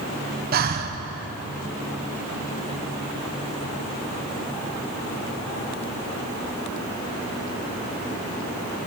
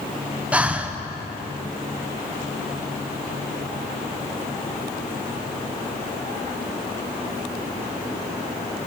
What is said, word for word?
(no speech)